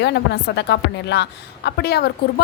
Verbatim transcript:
என்ன பண்ண சதக்கா பண்ணிடலாம். அப்படி அவர் குர்பான்